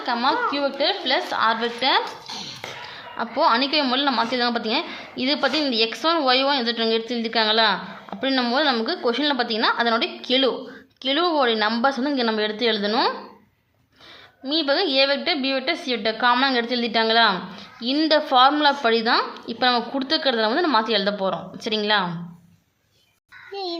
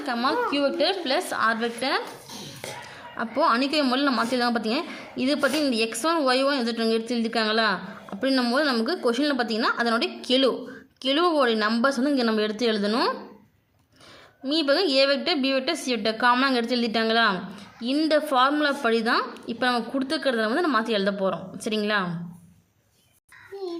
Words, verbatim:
Comma q vector plus r vector. அப்போது அணிக்கை முதல்ல நான் மாற்றிருக்காங்க பார்த்தீங்க. இது பார்த்திங்கன்னா இந்த எக்ஸ் ஒன் ஒய் ஒன் எது எடுத்து எழுதியிருக்காங்களா அப்படின்னும் போது நமக்கு கொஷினில் பார்த்திங்கன்னா அதனுடைய கெழு கெழுவோடைய நம்பர்ஸ் வந்து இங்கே நம்ம எடுத்து எழுதணும். மீ பார்த்து ஏ vector B vector C vector காமனாக அங்கே எடுத்து எழுதிட்டாங்களா. இந்த ஃபார்முலா படி தான் இப்போ நம்ம கொடுத்துருக்கிறத வந்து நம்ம மாற்றி எழுத போகிறோம். சரிங்களா.